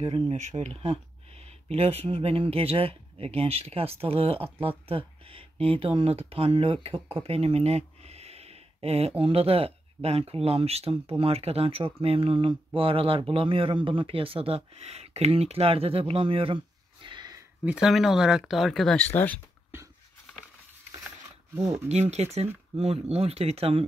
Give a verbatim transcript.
Görünmüyor şöyle. Heh. Biliyorsunuz benim gece e, gençlik hastalığı atlattı. Neydi onun adı? Panlökopeni mi ne? E, onda da ben kullanmıştım. Bu markadan çok memnunum. Bu aralar bulamıyorum bunu piyasada. Kliniklerde de bulamıyorum. Vitamin olarak da arkadaşlar bu Gimket'in multivitamin